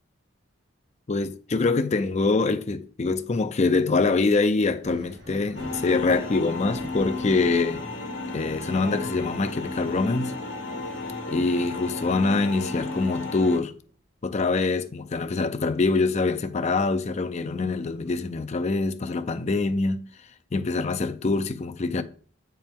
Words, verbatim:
Pues yo creo que tengo el que digo es como que de toda la vida y actualmente se reactivó más porque eh, es una banda que se llama My Chemical Romance y justo van a iniciar como tour otra vez, como que van a empezar a tocar vivo. Ellos se habían separado y se reunieron en el dos mil diecinueve otra vez, pasó la pandemia y empezaron a hacer tours y como que ya